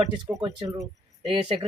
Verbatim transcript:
పట్టించుకోకొచ్చిండ్రు.